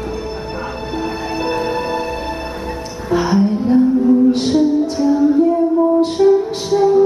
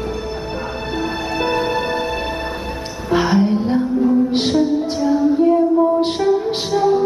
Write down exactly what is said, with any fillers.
海浪无声，江夜陌生声。